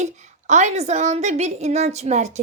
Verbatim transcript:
aynı zamanda bir inanç merkezi.